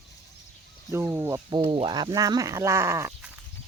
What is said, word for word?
ดูปู่อาบน้ำให้อาลา